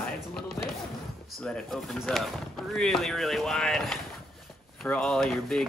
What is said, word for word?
sides a little bit so that it opens up really, really wide for all your big